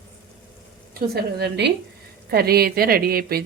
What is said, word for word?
చూసారు కదండి, కర్రీ అయితే రెడీ అయిపోయింది.